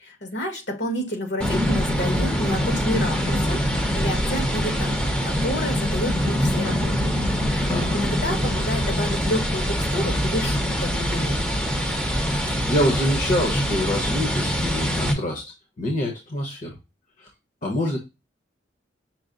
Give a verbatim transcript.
Знаешь, дополнительно выразительное задает необычный ракурсы или акцент на деталях, которые задает тон всей работе. Иногда помогает добавить легкую текстуру или шум для глубины. Я вот замечал, что размытость или контраст меняет атмосферу. Поможет